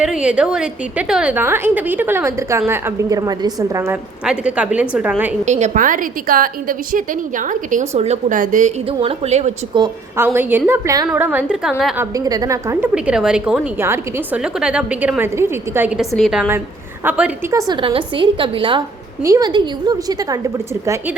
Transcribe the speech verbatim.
வெறும் ஏதோ ஒரு திட்டத்தோடு தான் இந்த வீட்டுக்குள்ளே வந்திருக்காங்க அப்படிங்கிற மாதிரி சொல்கிறாங்க. அதுக்கு கபிலன் சொல்கிறாங்க, எங்க பார் ரித்திகா, இந்த விஷயத்தை நீ யார்கிட்டையும் சொல்லக்கூடாது, இது உனக்குள்ளே வச்சுக்கோ. அவங்க என்ன பிளானோட வந்திருக்காங்க அப்படிங்கிறத நான் கண்டுபிடிக்கிற வரைக்கும் நீ யார்கிட்டையும் சொல்லக்கூடாது அப்படிங்கிற மாதிரி ரித்திகா கிட்ட சொல்லிடுறாங்க. அப்போ ரித்திகா சொல்கிறாங்க, சரி கபிலா, நீ வந்து இவ்வளோ விஷயத்த கண்டுபிடிச்சிருக்க, இதை